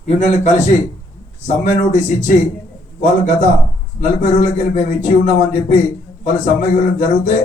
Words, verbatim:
యూనియన్లు కలిసి సమ్మె నోటీస్ ఇచ్చి వాళ్ళు గత నలభై రోజులకి వెళ్ళి మేము ఇచ్చి ఉన్నామని చెప్పి వాళ్ళు సమ్మెకి వెళ్ళడం జరిగితే